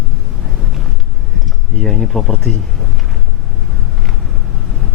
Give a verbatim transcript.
Iya, ini properti.